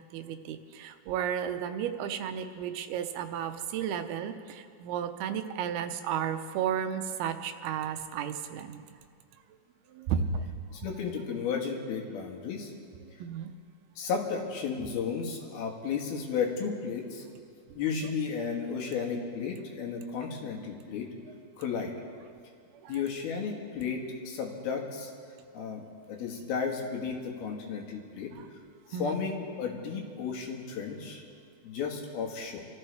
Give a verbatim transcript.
activity, where the mid-oceanic ridge is above sea level. Volcanic islands are formed such as Iceland. Let's look into convergent plate boundaries. Subduction zones are places where two plates, usually an oceanic plate and a continental plate, collide. The oceanic plate subducts, uh, that is, dives beneath the continental plate, forming a deep ocean trench just offshore.